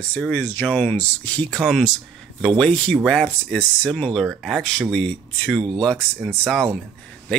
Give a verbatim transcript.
Serius Jones, he comes, the way he raps is similar actually to Lux and Solomon. They